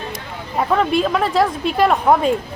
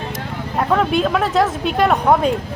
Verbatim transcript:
এখনও মানে জাস্ট বিকাল হবে,